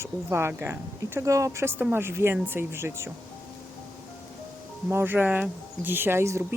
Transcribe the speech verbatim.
uwagę i tego przez to masz więcej w życiu. Może dzisiaj zrobić